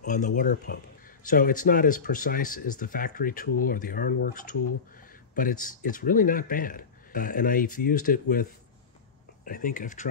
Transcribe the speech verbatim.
on the water pump. So it's not as precise as the factory tool or the Ironworks tool, but it's it's really not bad. Uh, and I've used it with, I think I've tried